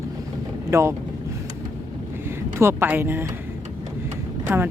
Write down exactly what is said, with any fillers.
ดอกทั่วไปนะถ้ามัน